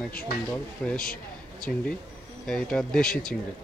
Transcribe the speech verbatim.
অনেক সুন্দর ফ্রেশ চিংড়ি, এটা দেশি চিংড়ি।